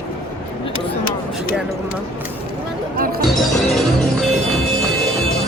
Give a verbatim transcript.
Uzun olmuş yani bundan.